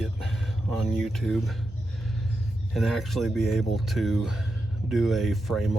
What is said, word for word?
on YouTube and actually be able to do a frame